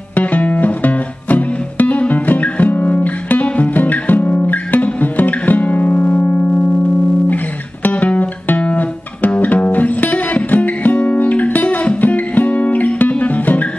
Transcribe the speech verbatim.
(no speech)